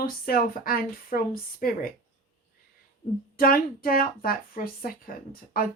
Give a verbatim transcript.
yourself and from spirit. Don't doubt that for a second. I